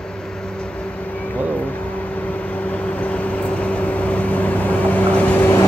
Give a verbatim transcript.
Hello.